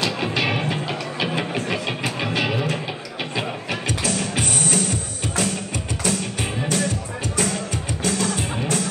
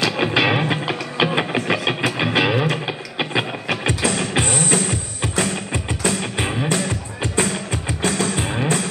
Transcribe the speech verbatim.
(no speech)